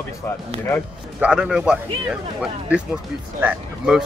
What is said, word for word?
It'll be fun, you know? So I don't know about here, but this must be like most